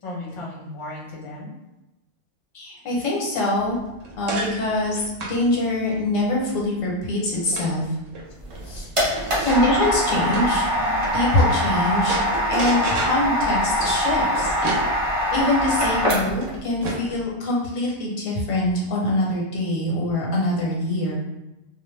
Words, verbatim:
from becoming boring to them? I think so, uh, because danger never fully repeats itself. Conditions change, people change, and context shifts. Even the same mood can feel completely different on another day or another year.